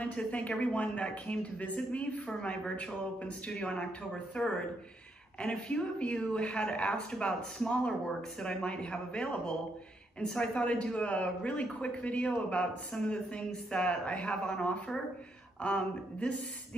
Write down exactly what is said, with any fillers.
I want to thank everyone that came to visit me for my virtual open studio on October third. And a few of you had asked about smaller works that I might have available. And so I thought I'd do a really quick video about some of the things that I have on offer. Um, this